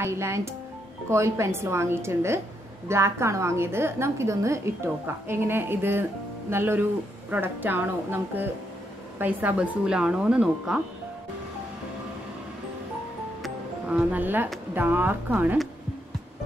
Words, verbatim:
Island coil pencil വാങ്ങിയിട്ടുണ്ട്. Black ആണ് വാങ്ങിയത്. നമുക്കിതൊന്ന് ഇട്ട് നോക്കാം. എങ്ങനെ ഇത് നല്ലൊരു പ്രൊഡക്റ്റ് ആണോ, നമുക്ക് പൈസ ബസൂലാണോ എന്ന് നോക്കാം. നല്ല ഡാർക്കാണ്.